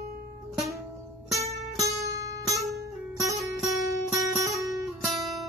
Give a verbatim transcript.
(no speech)